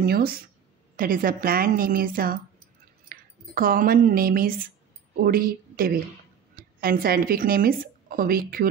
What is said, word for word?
news. That is, a plant name is a common name is woody devil and scientific name is Ovicula.